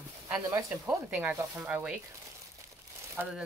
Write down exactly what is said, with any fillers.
And the most important thing I got from O Week, other than